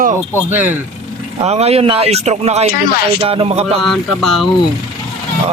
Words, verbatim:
Opo, sir. Ah, ngayon na-stroke na kayo, hindi na kayo gaano makapag... Wala ang trabaho.